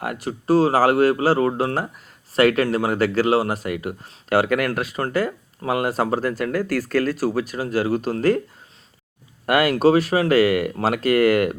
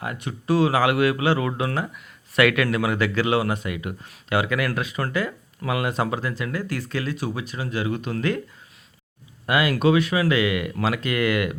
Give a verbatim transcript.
ఆ చుట్టూ నాలుగు వైపులా రోడ్డు ఉన్న సైట్ అండి, మనకు దగ్గరలో ఉన్న సైటు. ఎవరికైనా ఇంట్రెస్ట్ ఉంటే మనల్ని సంప్రదించండి, తీసుకెళ్ళి చూపించడం జరుగుతుంది. ఇంకో విషయం అండి, మనకి